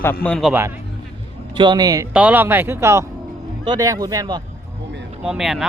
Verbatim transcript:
ครับหมื่นกว่าบาทช่วงนี้ต่อรองได้คือเก่าตัวแดงผุดแมนบ่โมเมนต์